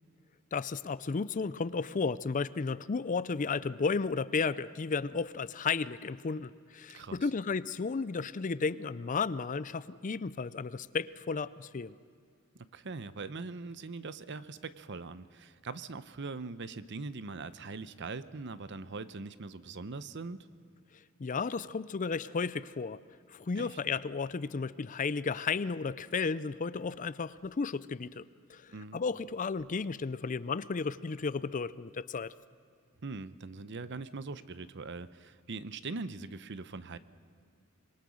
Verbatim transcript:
Das ist absolut so und kommt auch vor. Zum Beispiel Naturorte wie alte Bäume oder Berge, die werden oft als heilig empfunden. Krass. Bestimmte Traditionen wie das stille Gedenken an Mahnmalen schaffen ebenfalls eine respektvolle Atmosphäre. Okay, aber immerhin sehen die das eher respektvoll an. Gab es denn auch früher irgendwelche Dinge, die mal als heilig galten, aber dann heute nicht mehr so besonders sind? Ja, das kommt sogar recht häufig vor. Früher Echt? verehrte Orte wie zum Beispiel heilige Haine oder Quellen sind heute oft einfach Naturschutzgebiete. Mhm. Aber auch Rituale und Gegenstände verlieren manchmal ihre spirituelle Bedeutung mit der Zeit. Hm, dann sind die ja gar nicht mal so spirituell. Wie entstehen denn diese Gefühle von Heil?